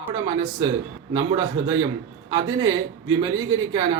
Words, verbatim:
നമ്മുടെ മനസ്സ്, നമ്മുടെ ഹൃദയം, അതിനെ വിമലീകരിക്കാനാണ്